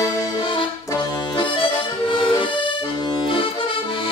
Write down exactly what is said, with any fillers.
(no speech)